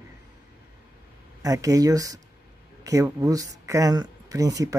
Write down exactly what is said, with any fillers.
aquellos que buscan principalmente